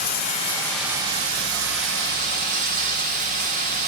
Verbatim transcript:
(no speech)